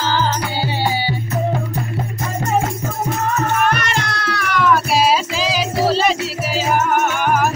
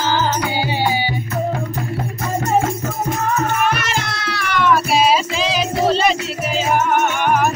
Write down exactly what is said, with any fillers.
कैसे सुलझ गया